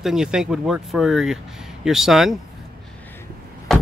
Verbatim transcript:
than you think would work for your son.